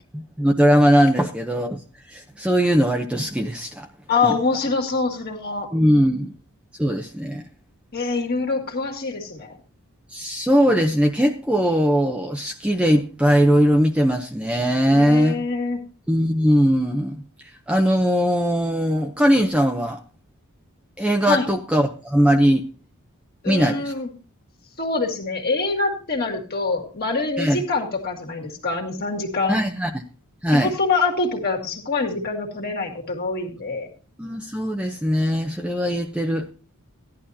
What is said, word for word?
のドラマなんですけど、そういうの割と好きでした。ああ、面白そう、それも。うん。そうですね。えー、いろいろ詳しいですね。そうですね。結構好きでいっぱいいろいろ見てますえね。ー、うん。あのー、かりんさんは映画はい。とかはあんまりう見ないですか？ーん、そうですね。映画ってなると、丸2ええ。時間とかじゃないですか。に、さんじかん。はいはい。はい。仕事の後とかだとそこまで時間が取れないことが多いんで、あ、そうですね。それは言えてる。